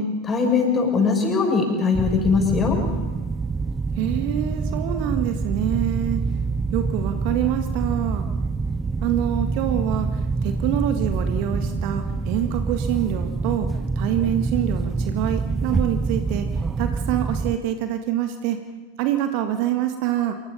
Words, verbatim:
対面と同じように対応できますよ。へえ、そうなんですね。よくわかりました。あの今日はテクノロジーを利用した遠隔診療と対面診療の違いなどについてたくさん教えていただきましてありがとうございました。